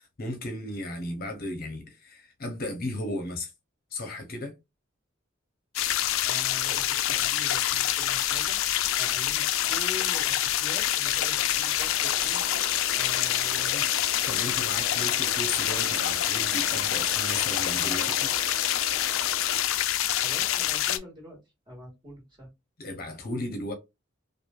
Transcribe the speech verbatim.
ممكن يعني بعد يعني ابدا بيه هو مثلا، صح كده؟ آه، بقت التغيير في كل حاجة، أعلمك كل الأساسيات اللي تقدر تكون فاصل فيه. آه، وبس. طب انت معاك ممكن كورس برضه ابعتهولي ابدا فيه مثلا من دلوقتي؟ خلاص هبعتهولك دلوقتي، هبعتهولك سهل. ابعتهولي دلوقتي.